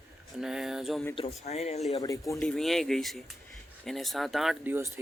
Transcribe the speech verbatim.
અને જો મિત્રો ફાઇનલી આપણી કુંડી વીણાઈ ગઈ છે, એને સાત આઠ દિવસ થઈ